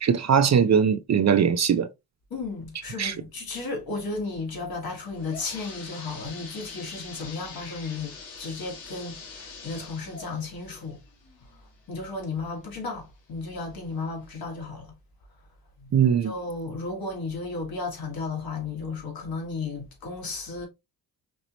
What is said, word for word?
是他先跟人家联系的。嗯，是不是？其其实我觉得你只要表达出你的歉意就好了，你具体事情怎么样发生，你直接跟你的同事讲清楚，你就说你妈妈不知道，你就咬定你妈妈不知道就好了。嗯就如果你觉得有必要强调的话，你就说可能你公司